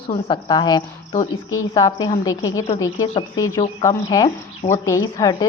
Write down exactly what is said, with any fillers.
सुन सकता है। तो इसके हिसाब से हम देखेंगे तो देखिए सबसे जो कम है वो तेईस हर्ट्ज